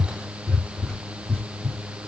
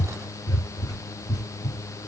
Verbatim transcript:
(no speech)